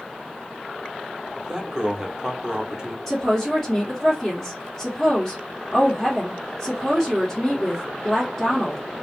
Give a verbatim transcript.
That girl had proper opportunity. Suppose you were to meet with ruffians. Suppose, oh heaven, suppose you were to meet with Black Donald.